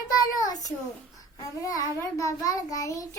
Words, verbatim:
ভালো আছো? আমরা আমার বাবার গাড়িটা